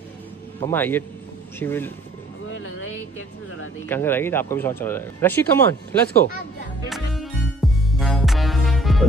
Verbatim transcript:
मम्मा ये she will लग रहा है कैंसिल करा देगी, कैंसिल रहेगी तो आपका भी शॉट चला जाएगा। रशी कम ऑन लेट्स गो।